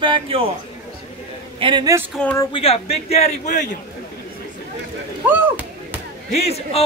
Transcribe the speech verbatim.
backyard. And in this corner, we got Big Daddy William. Woo! He's